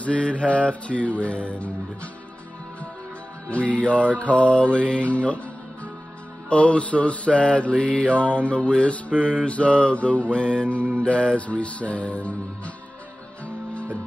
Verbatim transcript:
it have to end? We are calling, oh so sadly, on the whispers of the wind as we send